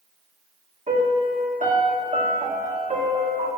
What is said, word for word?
(no speech)